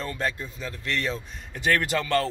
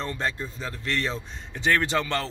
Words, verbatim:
I'm back here with another video. And today we're talking about